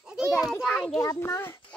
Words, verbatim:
उधर दिखाएंगे अपना